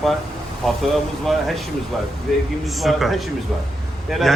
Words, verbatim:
var, fatıramız var, her şeyimiz var, vergimiz var, her şeyimiz var. Yani